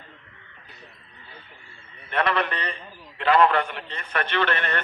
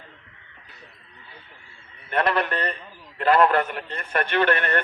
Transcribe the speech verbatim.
నెలవల్లి గ్రామ ప్రజలకి సజీవుడైన